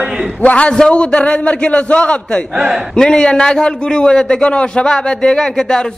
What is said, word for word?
waxaa soo ugu darneed markii la soo qabtay nin iyo naag hal guri wada degan oo shabaab ah deegaanka Daarus